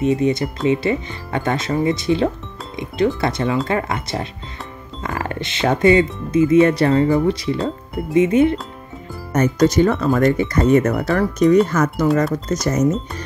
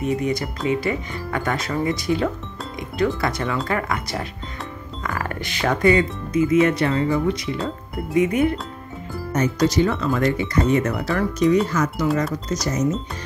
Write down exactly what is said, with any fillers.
দিয়ে দিয়েছে প্লেটে, আর তার সঙ্গে ছিল একটু কাঁচা লঙ্কার আচার, আর সাথে দিদি আর জামাইবাবু ছিল। তো দিদির দায়িত্ব ছিল আমাদেরকে খাইয়ে দেওয়া, কারণ কেউই হাত নোংরা করতে চায়নি।